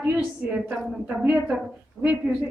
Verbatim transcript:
Пью там таблеток, выпью.